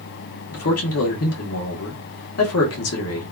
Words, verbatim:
The fortune-teller hinted, moreover, that for a considerate